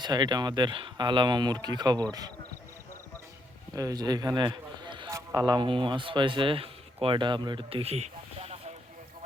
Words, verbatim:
সাইডে আমাদের আলামামুর কি খবর? এই যে এখানে আলামু মাছ পাইছে কয়টা, আমরা একটু দেখি।